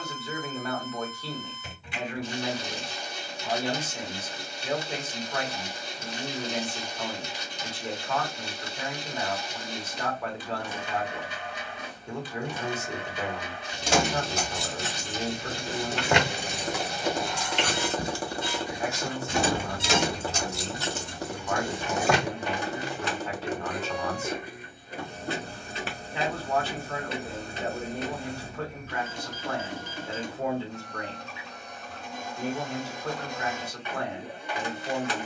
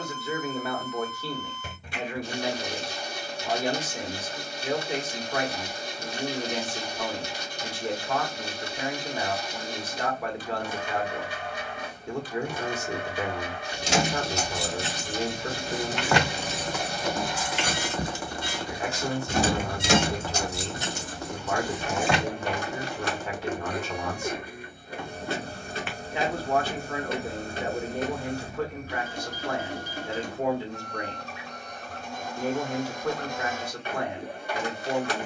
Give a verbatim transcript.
was observing the mountain boy keenly, measuring him mentally, while young Simms, pale-faced and frightened, was leaning against his pony, which he had caught and was preparing to mount when he was stopped by the gun of the cowboy. He looked very earnestly at the band. His countenance, however, remained perfectly immobile. "Your Excellency will allow Sister to remain?" inquired the tall, thin banker, with affected nonchalance. Tad was watching for an opening that would enable him to put in practice a plan that had formed in his brain. Enable him to put in practice a plan that had formed in